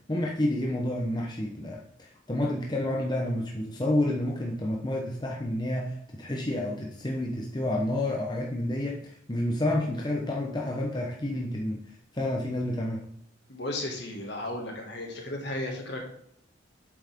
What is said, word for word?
المهم احكي لي ايه موضوع المحشي الطماطم اللي بتتكلم عنه ده؟ انا مش متصور ان ممكن الطماطمايه تستحمل ان هي تتحشي او تتسوي تستوي على النار او حاجات من دي، مش بصراحه مش متخيل الطعم بتاعها، فانت احكي لي يمكن فعلا في ناس بتعملها. بص يا سيدي، لا هقول لك انا، هي فكرتها هي فكره